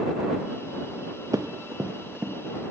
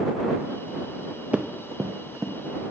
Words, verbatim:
(no speech)